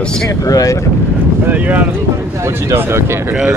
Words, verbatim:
Right. Uh, you're out of the... What you don't know can't hurt.